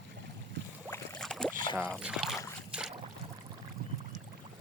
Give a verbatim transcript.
সাপ।